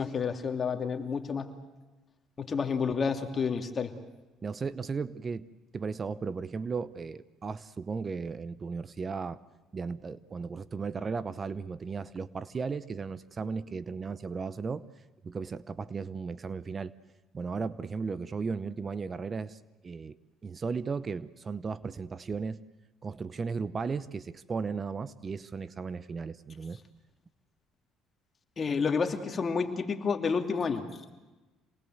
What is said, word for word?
generación la va a tener mucho más, mucho más involucrada en su estudio universitario. No sé, no sé qué, qué te parece a vos, pero por ejemplo, eh, has, supongo que en tu universidad, de, cuando cursaste tu primera carrera, pasaba lo mismo. Tenías los parciales, que eran los exámenes que determinaban si aprobabas o no, y capaz, capaz tenías un examen final. Bueno, ahora, por ejemplo, lo que yo vivo en mi último año de carrera es eh, insólito, que son todas presentaciones, construcciones grupales que se exponen nada más, y esos son exámenes finales, ¿entendés? Eh, lo que pasa es que son muy típicos del último año.